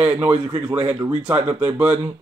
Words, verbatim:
Had Noisy Crickets where they had to retighten up their button.